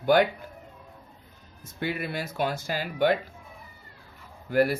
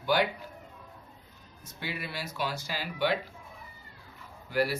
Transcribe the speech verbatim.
but speed remains constant, but velocity